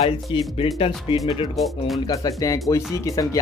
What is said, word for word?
की built in speed metre को on कर सकते हैं। कोई सी किस्म की